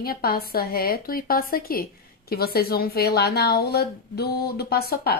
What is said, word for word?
Passa reto e passa aqui, que vocês vão ver lá na aula do, do passo a passo.